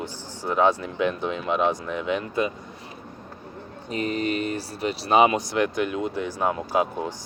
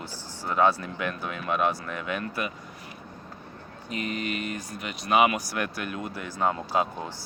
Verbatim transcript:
s raznim bendovima, razne evente i već znamo sve te ljude i znamo kako